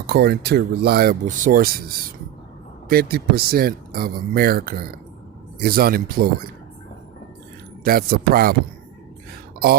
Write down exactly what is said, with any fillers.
According to reliable sources, fifty percent of America is unemployed. That's a problem.